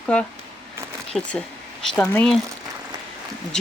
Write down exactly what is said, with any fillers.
Що це? Штани,